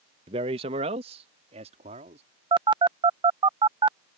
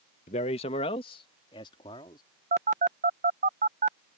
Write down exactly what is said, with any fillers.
"Bury somewhere else?" asked Quarles.